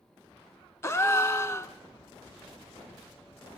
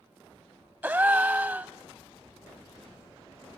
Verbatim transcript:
(no speech)